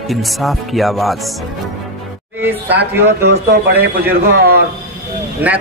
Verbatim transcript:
इंसाफ की आवाज। साथियों, दोस्तों, बड़े बुजुर्गों और